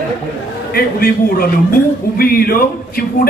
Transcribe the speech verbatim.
e ubiburo no bu ubilo chipuda